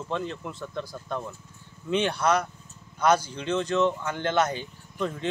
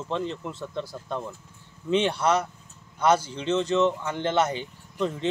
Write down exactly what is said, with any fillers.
पण एकोणसत्तर सत्तावन्न. मी हा आज व्हिडिओ जो आणलेला आहे तो व्हिडिओ